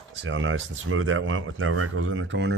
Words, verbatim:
See how nice and smooth that went with no wrinkles in the corner?